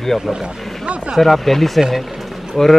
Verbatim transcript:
आप लोग का सर, आप दिल्ली से हैं और